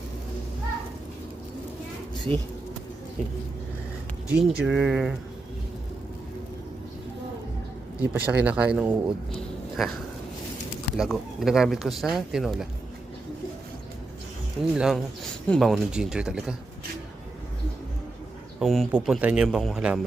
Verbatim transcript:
See? Ginger. Hindi pa siya kinakain ng uod. Ha. Lago. Ginagamit ko sa tinola. Hindi lang. Ang bango ng ginger talaga. Kung pupunta niyo yung bakong halaman.